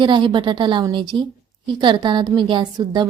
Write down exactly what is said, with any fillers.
आहे बटाटा लावण्याची. ही करताना तुम्ही गॅससुद्धा